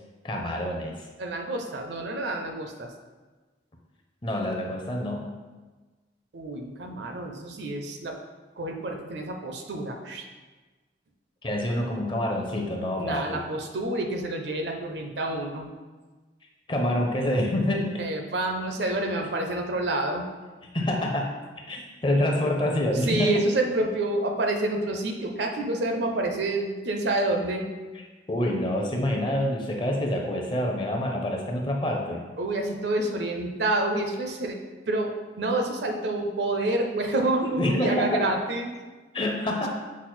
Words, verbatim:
Camarones. ¿Las langostas? No, no eran las langostas. No, las langostas no. Uy, un camarón, eso sí es la... coger por tener esa postura. ¿Qué hace uno como un camaroncito? No, La, la papi. postura y que se lo lleve la corriente a uno. Camarón que se... Eh, pa, no sé, duele, me aparece en otro lado. Teletransportación. Sí, eso es el propio, aparece en otro sitio. Cada que se duerme aparece quién sabe dónde. Uy, no, se imagina, usted cada vez que se acuesta a dormir, man, aparezca en otra parte. Uy, así todo desorientado. Uy, eso es ser... Pero, no, eso saltó un poder, weón. Y haga gratis.